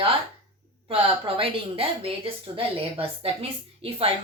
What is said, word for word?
are pro providing the wages to the laborers. That means if I am